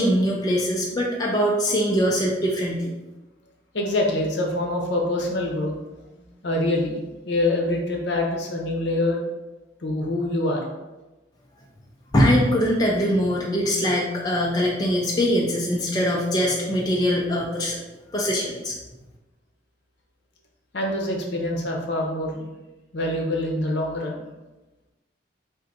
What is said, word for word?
seeing new places, but about seeing yourself differently. Exactly, it's a form of uh, personal growth. Uh, really, yeah, every trip adds a new layer to who you are. I couldn't agree more. It's like uh, collecting experiences instead of just material uh, pos- possessions. And those experiences are far more valuable in the long run.